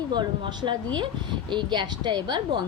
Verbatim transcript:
গরম মশলা দিয়ে এই গ্যাসটা এবার বন্ধ